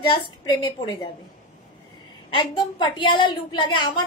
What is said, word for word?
Just প্রেমে পড়ে যাবে। একদম পাটিয়ালা লুক লাগে আমার